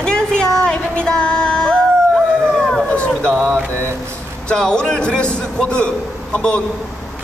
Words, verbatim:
안녕하세요, 엠입니다. 네, 반갑습니다. 네. 자, 오늘 드레스 코드 한번